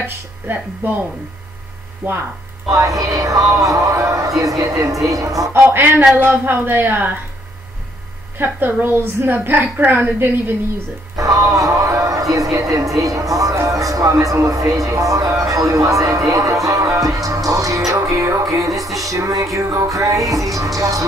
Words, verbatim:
stretch that bone. Wow. Oh, I hit it hard. Just get them digits. Oh, and I love how they uh kept the rolls in the background and didn't even use it. Oh, just get them digits. Squad messing with fidgets. Only ones that did it. Okay, okay, okay. This the shit make you go crazy.